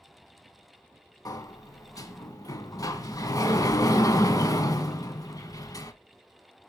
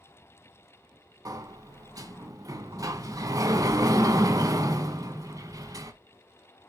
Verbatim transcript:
(no speech)